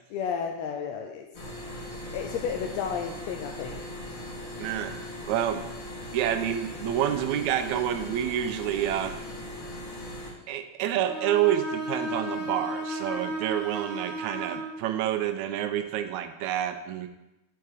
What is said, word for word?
Yeah, no, it's it's a bit of a dying thing, I think. Yeah. Well, yeah, I mean, the ones we got going, we usually, uh, it, it, uh, it always depends on the bar. So if they're willing to kind of promote it and everything like that, and